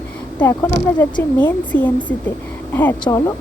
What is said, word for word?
তো এখন আমরা যাচ্ছি মেন সিএমসিতে। হ্যাঁ চলো